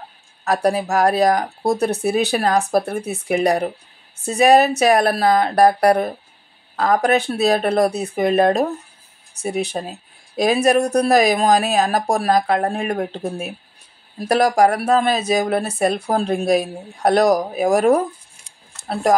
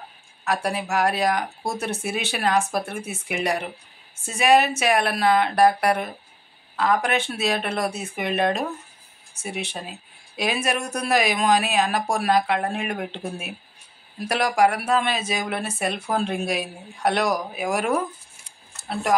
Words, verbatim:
అతని భార్య కూతురు శిరీషని ఆసుపత్రికి తీసుకెళ్లారు. సిజేరియన్ చేయాలన్న డాక్టర్ ఆపరేషన్ థియేటర్లో తీసుకువెళ్ళాడు శిరీషని. ఏం జరుగుతుందో ఏమో అని అన్నపూర్ణ కళ్ళనీళ్లు పెట్టుకుంది. ఇంతలో పరంధామయ్య జేబులోని సెల్ ఫోన్ రింగ్ అయింది. హలో, ఎవరు అంటూ